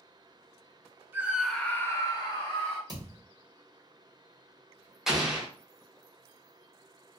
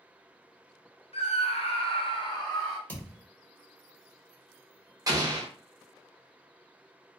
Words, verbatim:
(no speech)